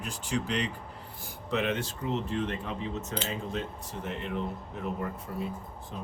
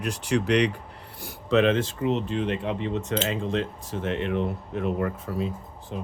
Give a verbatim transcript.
just too big. But uh, this screw will do. Like I'll be able to angle it so that it'll it'll work for me. So.